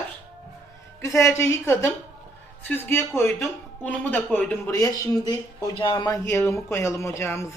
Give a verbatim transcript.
Güzelce yıkadım. Süzgüye koydum. Unumu da koydum buraya. Şimdi ocağıma yağımı koyalım ocağımıza.